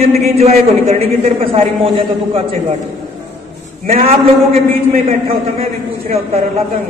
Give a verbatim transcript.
जिंदगी एंजॉय को नहीं करनी कि तेरे पे सारी मौज है तो तू काचे गाड़ी। मैं आप लोगों के बीच में बैठा होता, मैं भी पूछ रहा होता लगा